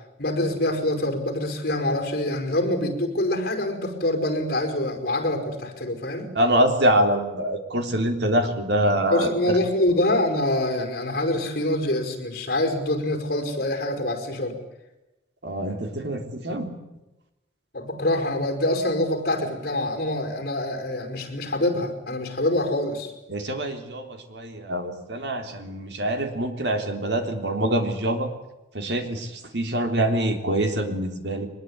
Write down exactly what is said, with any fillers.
بدرس بيها فلاتر، بدرس فيها معرفش ايه، يعني هم بيدوك كل حاجة وانت اختار بقى اللي انت عايزه وعجبك وارتحت له، فاهم؟ انا قصدي على الكورس اللي انت داخله ده. الكورس اللي انا داخله ده انا يعني انا هدرس فيه نوت جي اس، مش عايز الدوت نت خالص واي حاجة تبع السي شارب. اه انت بتكره السيشن. بكرهها، انا دي اصلا اللغة بتاعتي في الجامعة، انا انا يعني مش مش حاببها، انا مش حاببها خالص. هي شبه الجافا شوية، بس أنا عشان مش عارف، ممكن عشان بدأت البرمجة بالجافا، فشايف السي شارب يعني كويسة بالنسبة لي.